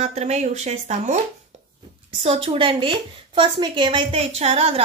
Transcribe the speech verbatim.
మాత్రమే యూజ్ చేస్తాము. సో చూడండి, ఫస్ట్ మీకు ఏవైతే ఇచ్చారో అది